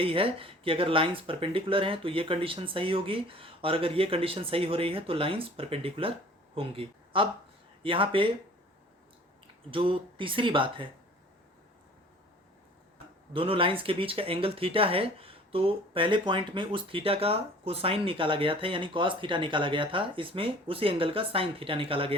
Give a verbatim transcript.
यही है कि अगर लाइंस परपेंडिकुलर हैं तो ये कंडीशन सही होगी, और अगर ये कंडीशन सही हो रही है तो लाइंस परपेंडिकुलर होंगी। अब यहाँ पे जो तीसरी बात है, दोनों लाइंस के बीच का एंगल थीटा है, तो पहले पॉइंट में उस थीटा का कोसाइन निकाला गया था, यानी कॉस थीटा निकाला गया था, इसमें उसी एंगल का साइन थीटा निकाला गया।